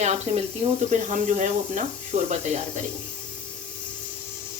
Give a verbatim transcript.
मैं आपसे मिलती हूँ तो फिर हम जो है वो अपना शोरबा तैयार करेंगे।